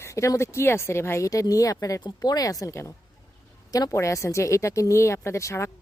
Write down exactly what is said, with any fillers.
এটার মধ্যে কি আছে রে ভাই? এটা নিয়ে আপনারা এরকম পড়ে আছেন কেন? কেন পড়ে আছেন যে এটাকে নিয়ে আপনাদের সারা